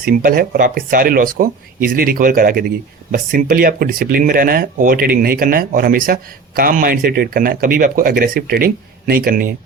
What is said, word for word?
Simple है और आपके सारे लॉस को इजीली रिकवर करा के देगी। बस सिंपली आपको डिसिप्लिन में रहना है, ओवर ट्रेडिंग नहीं करना है और हमेशा काम माइंड से ट्रेड करना है। कभी भी आपको एग्रेसिव ट्रेडिंग नहीं करनी है।